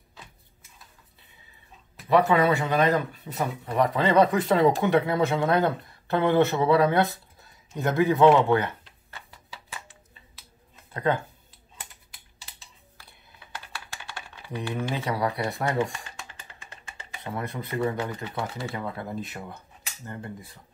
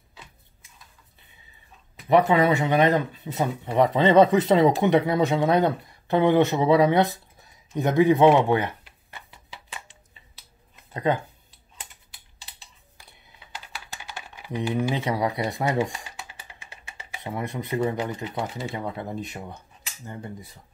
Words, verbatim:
Ovakva ne možem da najdem, mislim, ovakva, ne ovakva isto, nego kundak ne možem da najdem, to je ono što govorim jaz, i da bili ova boja. Така. И неќам вака јас најдов, само не сум сигурен дали тој клати, неќам вака да нише ова, не бендисо.